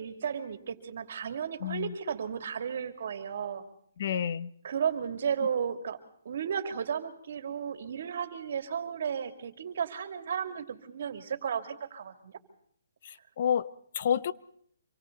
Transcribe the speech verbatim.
일자리는 있겠지만 당연히 음. 퀄리티가 너무 다를 거예요. 네. 그런 문제로 그러니까 울며 겨자 먹기로 일을 하기 위해 서울에 이렇게 낑겨 사는 사람들도 분명히 있을 거라고 생각하거든요. 어 저도